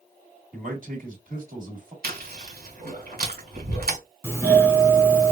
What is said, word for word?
He might take his pistols and...